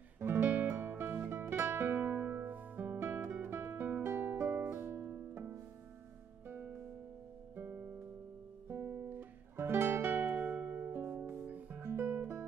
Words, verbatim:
(no speech)